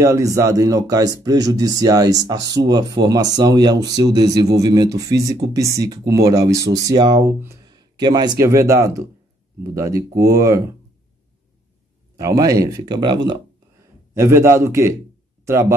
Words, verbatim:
realizada em locais prejudiciais à sua formação e ao seu desenvolvimento físico, psíquico, moral e social. O que mais que é vedado? Mudar de cor. Calma aí, fica bravo não. É vedado o quê? Trabalho